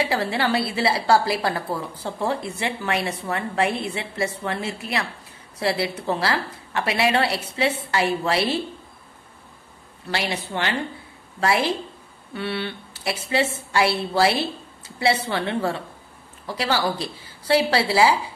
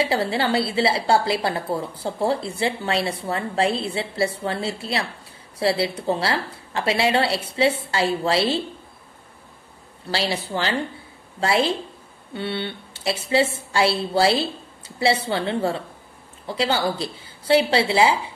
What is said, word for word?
வந்து நம்ம இதுல இப்ப அப்ளை பண்ண போறோம். So z minus one by z plus one இருக்கு இல்லையா? சோ அதை எடுத்துக்கோங்க. அப்ப என்ன ஆயிடும்? x plus iy minus one by um, x plus iy plus one ன்னு வரும். ஓகேவா? ஓகே. சோ இப்போ இதுல